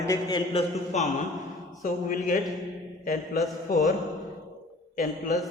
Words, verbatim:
get n plus two form, so we will get n plus four, n plus